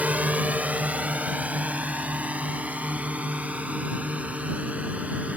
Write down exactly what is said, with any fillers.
(no speech)